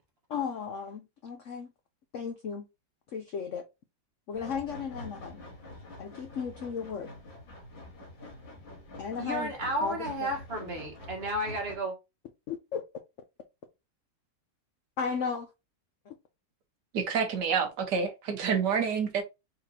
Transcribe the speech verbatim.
Oh, okay. Thank you. Appreciate it. We're gonna hang out in Anaheim. I'm keeping you to your word. Anaheim, You're an hour and a half from me, and now I gotta go. I know. You're cracking me up. Okay. Good morning.